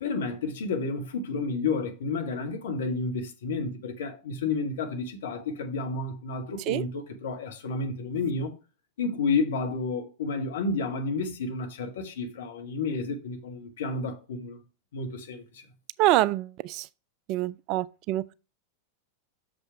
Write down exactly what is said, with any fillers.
permetterci di avere un futuro migliore, quindi magari anche con degli investimenti, perché mi son dimenticato di citarti che abbiamo anche un altro Sì? conto, che però è a solamente nome mio, in cui vado o meglio andiamo ad investire una certa cifra ogni mese, quindi con un piano d'accumulo molto semplice. Ah, benissimo, ottimo.